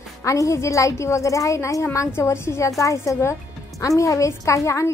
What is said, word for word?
आणि हे जे लाईटी वगैरे आहे ना, ह्या मागच्या वर्षीच्याच आहे सगळं. आम्ही ह्यावेळेस काही आणले